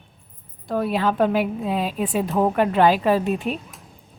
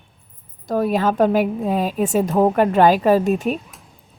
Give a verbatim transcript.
तो यहाँ पर मैं इसे धोकर ड्राई कर दी थी